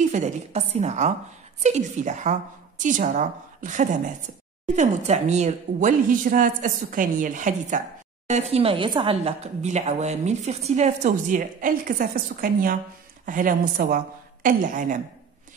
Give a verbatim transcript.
كيف ذلك الصناعة زائد الفلاحة، التجارة، الخدمات، تم التعمير والهجرات السكانية الحديثة. فيما يتعلق بالعوامل في اختلاف توزيع الكثافة السكانية على مستوى العالم،